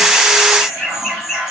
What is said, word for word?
(no speech)